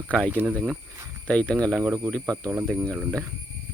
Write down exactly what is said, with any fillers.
കായ്ക്കുന്ന തെങ്ങും തൈ തെങ്ങെല്ലാം കൂടെ കൂടി പത്തോളം തെങ്ങുകളുണ്ട്.